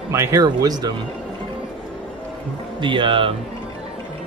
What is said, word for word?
My Hair of Wisdom, the uh,